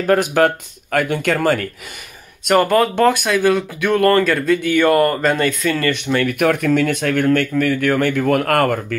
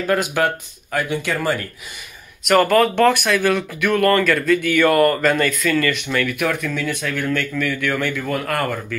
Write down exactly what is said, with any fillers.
but I don't care money. So about box I will do longer video when I finish, maybe thirty minutes I will make video, maybe one hour.